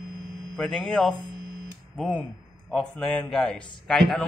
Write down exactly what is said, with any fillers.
pwedeng i-off. Boom. Off na yan guys. Kahit anong